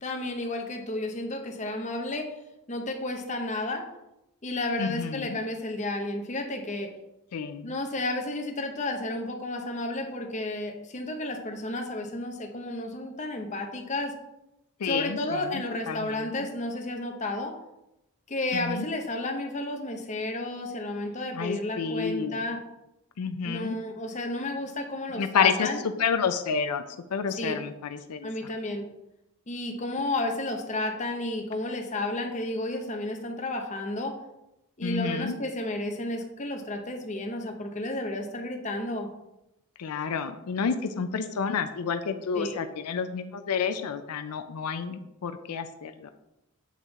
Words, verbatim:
También igual que tú, yo siento que ser amable no te cuesta nada y la verdad es que le Ujú. cambias el día a alguien. Fíjate que, Sí. no sé, a veces yo sí trato de ser un poco más amable porque siento que las personas a veces, no sé, como no son tan empáticas, sobre Sí, todo en sí, los totalmente. restaurantes, no sé si has notado, que a veces Ujú. les hablan bien feo los meseros y al momento de Ay, pedir la sí. cuenta, Ujú. no, o sea, no me gusta cómo Me los parece tratan. súper grosero, súper grosero me Sí, parece a mí eso. también. Y cómo a veces los tratan y cómo les hablan, que digo, ellos también están trabajando y lo menos que Ujú. se merecen es que los trates bien, o sea, ¿por qué les deberías estar gritando? Claro, y no es que son personas igual que tú, o sea, Sí. tienen los mismos derechos, o sea, no no hay por qué hacerlo.